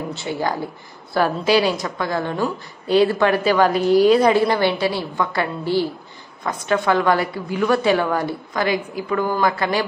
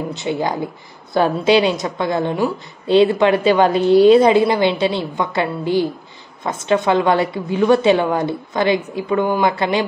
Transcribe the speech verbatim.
చేయాలి. సో అంతే నేను చెప్పగలను. ఏది పడితే వాళ్ళు ఏది అడిగినా వెంటనే ఇవ్వకండి. ఫస్ట్ ఆఫ్ ఆల్ వాళ్ళకి విలువ తెలవాలి. ఫర్ ఎగ్జాంపుల్ ఇప్పుడు మా కన్నయ్య